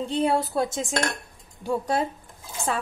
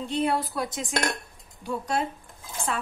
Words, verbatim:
मूंगी है उसको अच्छे से धोकर साफ